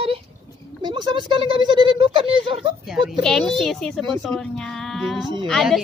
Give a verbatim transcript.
May magsamas galing kami sa dirindukan ni Sorko. Gengsi sih sebetulnya. Ada